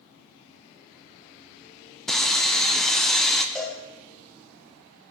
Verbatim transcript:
(no speech)